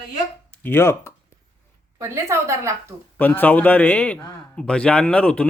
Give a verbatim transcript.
एक एक पल्ले चवदार लागतो पण चवदार आहे भजी आणणार होतो